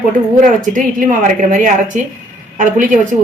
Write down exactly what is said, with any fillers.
போட்டு ஊற வச்சுட்டு இட்லி மாவு அரைக்கிற மாதிரி அரைச்சி அதை புளிக்க வச்சு